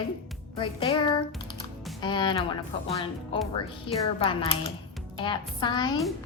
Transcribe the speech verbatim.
right there. And I want to put one over here by my at sign.